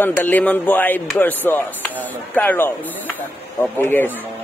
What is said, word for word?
The Lemon Boy versus Carlos. Okay guys.